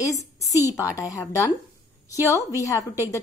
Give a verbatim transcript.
is C part I have done. Here we have to take the